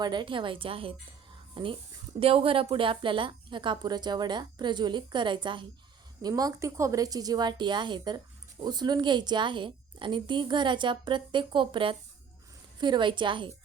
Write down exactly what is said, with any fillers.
वड्या ठेवायच्या आहेत आणि देवघरापुढे आपल्याला ह्या कापुराच्या वड्या प्रज्वलित करायच्या आहे. आणि मग ती खोबऱ्याची जी वाटी आहे तर उचलून घ्यायची आहे आणि ती घराच्या प्रत्येक कोपऱ्यात फिरवायची आहे.